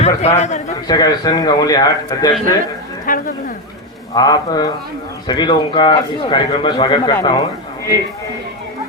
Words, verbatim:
प्रसाद शिक्षक एसोसिएशन गंगोलीहाट अध्यक्ष, आप सभी लोगों का इस कार्यक्रम में स्वागत करता हूँ।